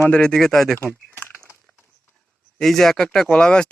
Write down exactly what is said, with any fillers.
আমাদের এদিকে তাই দেখুন, এই যে এক একটা কলা গাছ